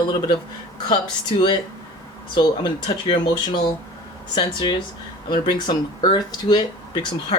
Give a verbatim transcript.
a little bit of cups to it. So I'm going to touch your emotional sensors. I'm going to bring some earth to it, bring some heart